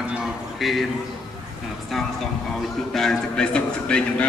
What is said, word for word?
Khi xong xong ao chụp đài sẽ lấy sắp sẽ lấy những